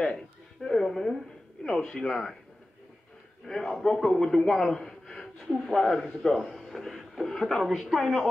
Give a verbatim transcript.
Daddy. Hell, man. You know she lying. Man, I broke up with Dewana two Fridays ago. I got a restraining order.